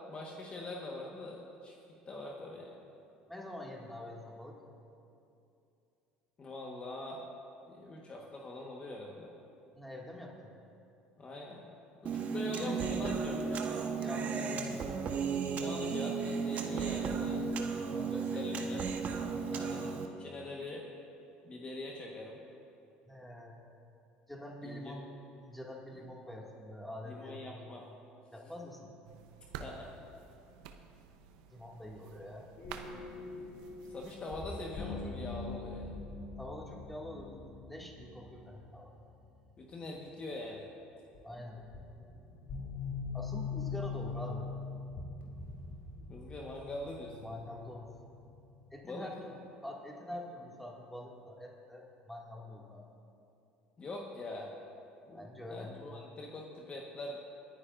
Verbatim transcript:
Başka şeyler de vardı da çiftlik de var tabii yani. Ne zaman yedin abi en son balık? Valla üç hafta falan oluyor herhalde. Ne, evde mi yaptın? Aynen. Böyle oluyor mu? Yanlış ya. İçine de bir biberiye çekerim. Ee, Canım bir limon, canım bir limon koyarsın böyle adet. Limon yapma. Yapmaz mısın? Limon da iyi oluyor ya. Sabiş tavada seviyor ama çok yağlı oluyor yani. Tavada çok yağlı oluyor. Leş gibi kokuyor ben tavada. Bütün ev bitiyor yani. Aynen. Asıl ızgara da olur abi. Izgara mangalda diyorsun. Mangalda olur. Etin her türlü, etin her türlüsü abi. Balık da, et de mangalda olur abi. Yok ya. Bence öyle. Bence bu antrikot tipi etler